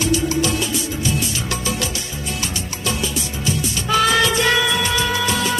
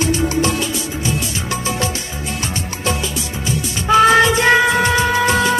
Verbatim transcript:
आजा